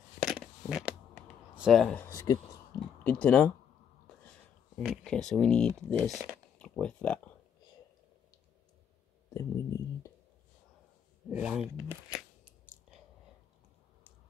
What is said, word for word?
So it's good, good to know. Okay, so we need this with that. Then we need lime.